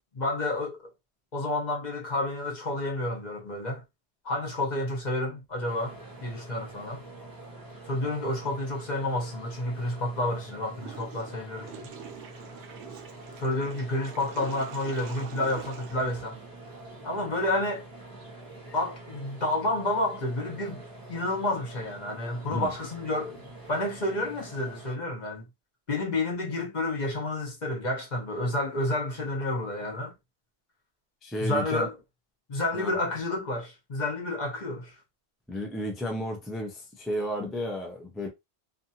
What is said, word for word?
Ben de o, o zamandan beri kahvenin yanında çikolata yemiyorum diyorum böyle. Hangi çikolatayı en çok severim acaba diye düşünüyorum sonra. Sonra diyorum ki o çikolatayı çok sevmem aslında. Çünkü pirinç patlağı var içinde. Ben pirinç patlağı sevmiyorum diye. Sonra diyorum ki pirinç patlağından aklıma geliyor. Bugün pilav yapsam da pilav yesem. Ama böyle hani bak daldan dala atlıyor. Böyle bir inanılmaz bir şey yani. Hani bunu başkasının gör... Ben hep söylüyorum ya, size de söylüyorum yani. Benim beynimde girip böyle bir yaşamanızı isterim. Gerçekten böyle özel özel bir şey dönüyor burada yani. Şey Düzenli bir, Rick düzenli bir akıcılık var. Düzenli bir akıyor. Rick and Morty'de bir şey vardı ya, böyle